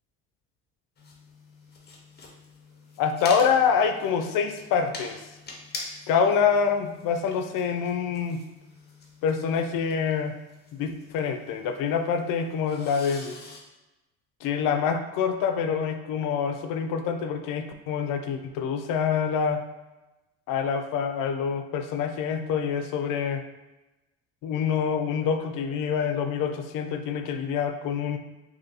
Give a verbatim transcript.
Hasta ahora hay como seis partes, cada una basándose en un personaje diferente. La primera parte es como la del, que es la más corta, pero es como súper importante porque es como la que introduce a, la, a, la, a los personajes estos, y es sobre uno, un loco que vive en los mil ochocientos y tiene que lidiar con un